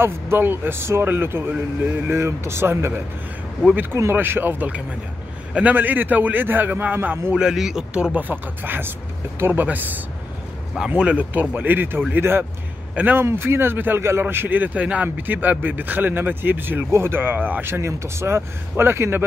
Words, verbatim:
افضل الصور اللي اللي يمتصها النبات، وبتكون رش افضل كمان يعني. انما الايديتا والايدها يا جماعه معموله للتربه فقط فحسب، التربه بس معموله للتربه الايديتا والايدها. انما في ناس بتلجأ لرش الايديتا، نعم بتبقى بتخلي النبات يبذل جهد عشان يمتصها، ولكن